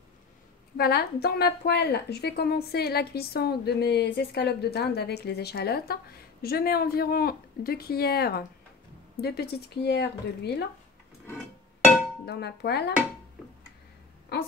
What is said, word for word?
Voilà, dans ma poêle, je vais commencer la cuisson de mes escalopes de dinde avec les échalotes. Je mets environ deux cuillères, deux petites cuillères de l'huile dans ma poêle.